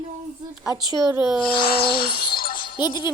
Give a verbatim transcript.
Açıyoruz. Yedireyim.